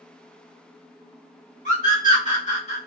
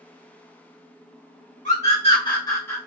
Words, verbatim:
(no speech)